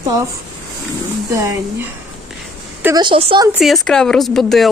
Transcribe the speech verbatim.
Став день. Тебе що, сонце яскраво розбудило?